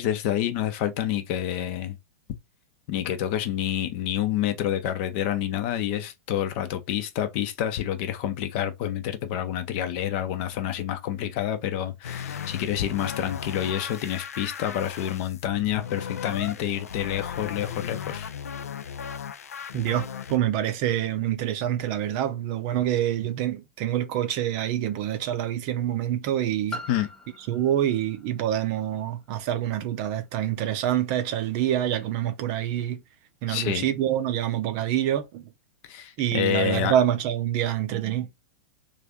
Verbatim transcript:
desde ahí no hace falta ni que ni que toques ni, ni un metro de carretera ni nada y es todo el rato pista, pista. Si lo quieres complicar, puedes meterte por alguna trialera, alguna zona así más complicada, pero si quieres ir más tranquilo y eso, tienes pista para subir montañas perfectamente, irte lejos, lejos, lejos. Dios, pues me parece muy interesante, la verdad. Lo bueno que yo te- tengo el coche ahí que puedo echar la bici en un momento y, Hmm. y subo y, y podemos hacer alguna ruta de estas interesantes, echar el día, ya comemos por ahí en algún Sí. sitio, nos llevamos bocadillos y la verdad que Eh, podemos echar un día entretenido.